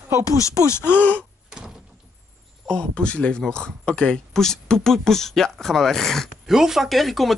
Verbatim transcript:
Oh, Poes, Poes. Oh, Poesie leeft nog. Oké, okay. Poes, poes, poes, poes. Ja, ga maar weg. Heel vaak kreeg ik commentaar.